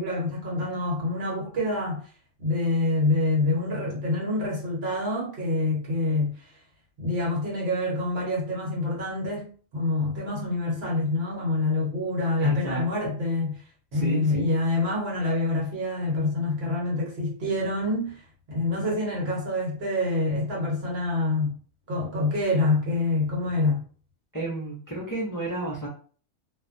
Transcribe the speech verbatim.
Lo que me estás contando vos, como una búsqueda de, de- de un re- tener un resultado que, que, digamos, tiene que ver con varios temas importantes, como temas universales, ¿no? Como la locura, la pena de Exacto. muerte, Sí, eh, y sí. además, bueno, la biografía de personas que realmente existieron. Eh, no sé si en el caso de este, esta persona, co- co- ¿qué era? ¿Qué, cómo era? Em, creo que no era basado